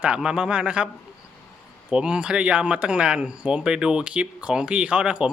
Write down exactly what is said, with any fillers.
ตามามากๆนะครับผมพยายามมาตั้งนานผมไปดูคลิปของพี่เขานะผม